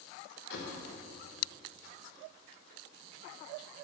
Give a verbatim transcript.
(no speech)